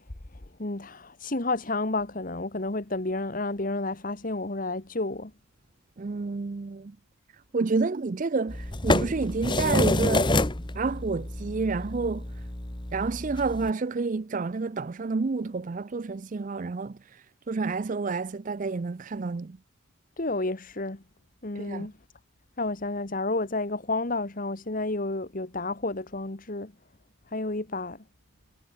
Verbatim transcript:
嗯，信号枪吧，可能我可能会等别人让别人来发现我或者来救我。嗯，我觉得你这个，你不是已经带了个打火机，然后，然后信号的话是可以找那个岛上的木头，把它做成信号，然后做成 S O S，大概也能看到你。对哦，也是。对呀，嗯，让我想想，假如我在一个荒岛上，我现在有有打火的装置，还有一把